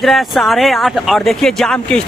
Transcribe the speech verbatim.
साढ़े आठ और देखिए जाम की